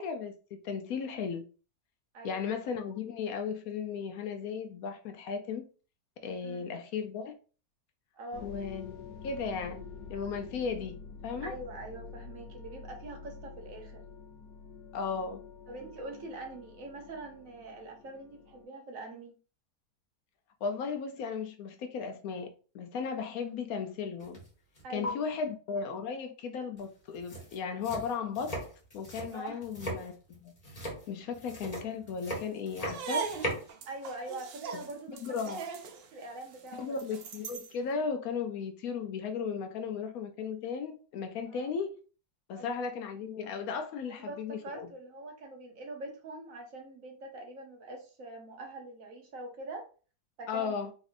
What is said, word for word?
حاجة بس التمثيل حلو. يعني ايوه. مثلا عجبني قوي فيلم هنا زايد بأحمد حاتم، آه امم. الأخير ده. اه. وكده يعني الرومانسية دي فاهمة. ايوه ايوه فهماكي، اللي بيبقى فيها قصة في الاخر. اه. طب انتي قلتي الانمي، ايه مثلا آه، الافلام اللي انتي بتحبيها في الانمي؟ والله بصي أنا مش بفتكر أسماء، بس أنا بحب تمثيلهم. كان في ايوه. واحد آه، قريب كده البط، يعني هو عبارة عن بط وكان اه. معاهم، مش فاكرة كان كلب ولا كان ايه، عارفة. ايوه ايوه على فكرة انا برضو بيجروا بفتكر الاعلان بتاعه ده. بيجروا بالطيور كده، وكانوا بيطيروا وبيهاجروا من مكانهم ويروحوا مكان تاني مكان اه. تاني. بصراحة ده كان عاجبني أوي، ده أصلا اللي ايوه حببني في افتكرته، الأول. اللي هو كانوا بينقلوا بيتهم عشان البيت ده تقريبا مبقاش مؤهل للعيشة وكده، فكانوا اه